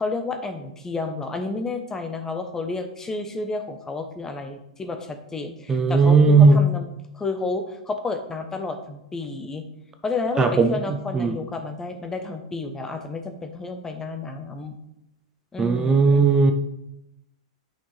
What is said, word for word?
เขาเรียกว่าแอ่งเทียมเหรออันนี้ไม่แน่ใจนะคะว่าเขาเรียกชื่อชื่อเรียกของเขาว่าคืออะไรที่แบบชัดเจนอืแต่เขาคือเขามทำน้ำคือเขาเขาเปิดน้ำตลอดทั้งปีเพราะฉะนั้นถ้าอ่าผมเกิดไปเที่ยวนครอืมนายกอะมันได้มันได้ทั้งปีอยู่แล้วอาจจะไม่จำเป็นต้องไปหน้าน้ำอือืมม